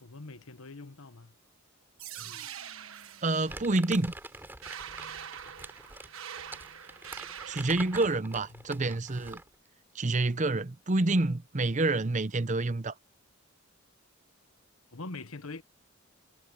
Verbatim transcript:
我们每天都会用到吗？呃，不一定，取决于个人吧。这边是取决于个人，不一定每个人每天都会用到。我们每天都会